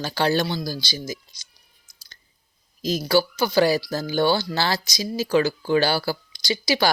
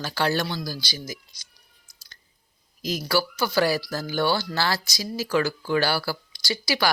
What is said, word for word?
మన కళ్ళ ముందుంచింది. ఈ గొప్ప ప్రయత్నంలో నా చిన్ని కొడుకు కూడా ఒక చిట్టి